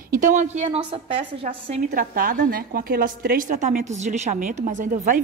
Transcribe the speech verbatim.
Então aqui é a nossa peça já semi-tratada, né? Com aqueles três tratamentos de lixamento, mas ainda vai